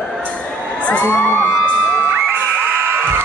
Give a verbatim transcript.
谢谢。